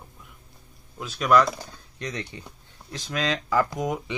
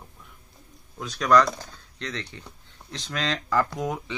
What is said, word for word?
और इसके बाद ये देखिए इसमें आपको